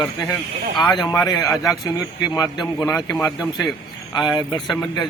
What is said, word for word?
करते हैं। आज हमारे अजाक्स यूनिट के माध्यम गुनाह के माध्यम से बिरसा मुंडा